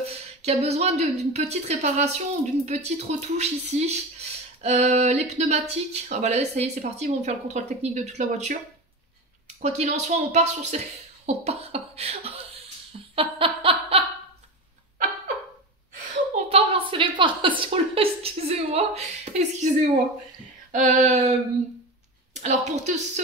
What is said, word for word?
qui a besoin d'une petite réparation, d'une petite retouche ici. Euh, les pneumatiques, ah bah là ça y est c'est parti, ils vont me faire le contrôle technique de toute la voiture. Quoi qu'il en soit, on part sur ces... on part... on part vers ces réparations là, excusez-moi, excusez-moi. Euh... Alors pour tous ceux